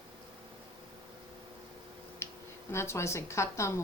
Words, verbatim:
And that's why I say cut them